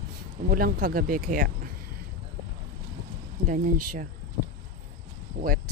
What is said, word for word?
Umulang kagabi kaya ganyan siya. Wet.